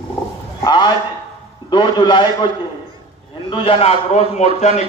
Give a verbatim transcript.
आज दो जुलाई को हिंदू जन आक्रोश मोर्चा